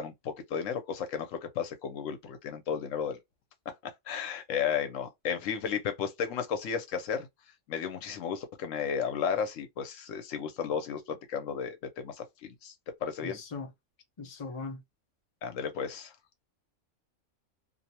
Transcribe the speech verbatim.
un poquito de dinero, cosa que no creo que pase con Google porque tienen todo el dinero del... Ay, no. En fin, Felipe, pues tengo unas cosillas que hacer. Me dio muchísimo gusto que me hablaras y pues eh, si gustas luego sigamos platicando de, de temas afines. ¿Te parece bien? Eso, eso, Juan. Ándale pues.